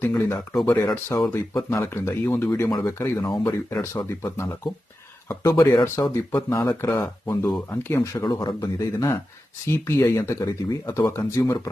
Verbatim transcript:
ತಿಂಗಳಿಂದ ಅಕ್ಟೋಬರ್ ಎರಡ್ ಸಾವಿರದ ಇಪ್ಪತ್ನಾಲ್ಕರಿಂದ ಈ ಒಂದು ವಿಡಿಯೋ ಮಾಡಬೇಕಾದ್ರೆ ಇದು ನವೆಂಬರ್ ಎರಡ್ ಸಾವಿರದ ಇಪ್ಪತ್ನಾಲ್ಕು ಅಕ್ಟೋಬರ್ ಎರಡ್ ಸಾವಿರದ ಇಪ್ಪತ್ನಾಲ್ಕರ ಒಂದು ಅಂಕಿಅಂಶಗಳು ಹೊರಗೆ ಬಂದಿದೆ. ಇದನ್ನ ಸಿಪಿಐ ಅಂತ ಕರಿತೀವಿ ಅಥವಾ ಕನ್ಸ್ಯೂಮರ್